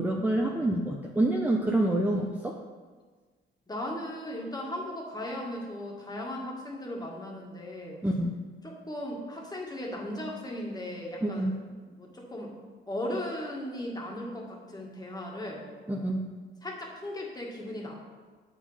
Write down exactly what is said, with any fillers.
노력을 하고 있는 것 같아. 언니는 그런 어려움 없어? 나는 일단 한국어 가해하면서 다양한 학생들을 만나는데 응. 조금 학생 중에 남자 학생인데 약간 응. 뭐 조금 어른이 나눌 것 같은 대화를 응. 살짝 풍길 때 기분이 나.